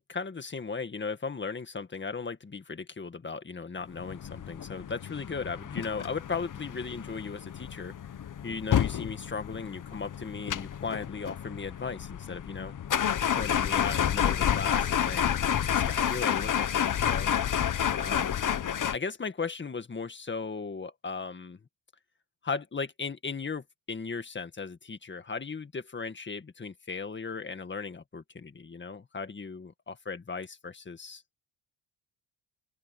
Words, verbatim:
kind of the same way. You know, if I'm learning something, I don't like to be ridiculed about, you know, not knowing something. So that's really good. I would, you know, I would probably really enjoy you as a teacher. You know, you see me struggling, you come up to me and you quietly offer me advice instead of, you know, pointing me out in the middle of the class and saying, "Really, look at this," you know? I guess my question was more so, um, how, d- like in in your in your sense as a teacher, how do you differentiate between failure and a learning opportunity? You know, how do you offer advice versus?